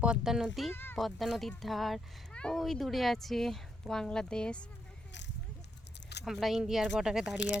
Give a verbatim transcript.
পদ্মা নদী, পদ্মা নদীর ধার ওই দূরে আছে বাংলাদেশ। আমরা ইন্ডিয়ার বর্ডারে দাঁড়িয়ে আছি।